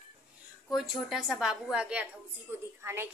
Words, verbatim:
कोई छोटा सा बाबू आ गया था, उसी को दिखाने के